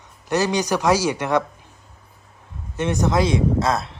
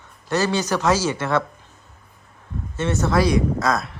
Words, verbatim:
แล้วยังมีเซอร์ไพรส์อีกนะครับยังมีเซอร์ไพรส์อีกอ่ะ